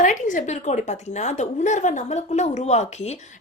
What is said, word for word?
writings எப்படி இருக்கும் அப்படி பார்த்தீங்கன்னா, அந்த உணர்வை நம்மளுக்குள்ள உருவாக்கி